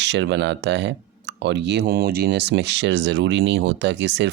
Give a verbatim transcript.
Mixture बनाता है। और ये होमोजीनियस मिक्सचर ज़रूरी नहीं होता कि सिर्फ